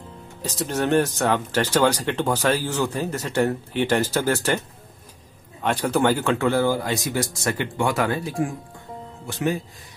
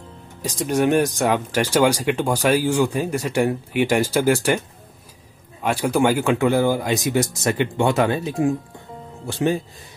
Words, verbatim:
Stabiliser में transistor वाले circuit तो बहुत सारे यूज होते हैं, जैसे ये ट्रांजिस्टर बेस्ड है। आजकल तो माइक्रो कंट्रोलर और आईसी बेस्ड सर्किट बहुत आ रहे हैं, लेकिन उसमें